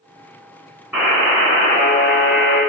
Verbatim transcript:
(no speech)